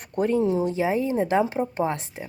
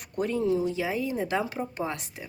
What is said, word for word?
вкоріню, я її не дам пропасти.